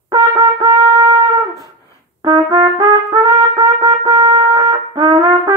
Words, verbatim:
(no speech)